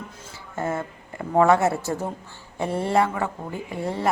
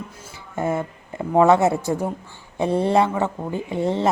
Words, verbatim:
മുളക് അരച്ചതും എല്ലാം കൂടെ കൂടി എല്ലാം